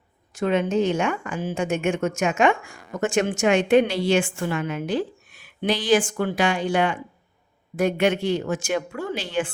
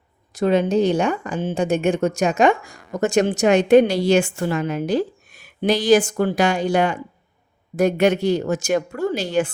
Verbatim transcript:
చూడండి ఇలా అంత దగ్గరకు వచ్చాక ఒక చెంచా అయితే నెయ్యి వేస్తున్నానండి. నెయ్యి వేసుకుంటా ఇలా దగ్గరికి వచ్చేప్పుడు నెయ్యి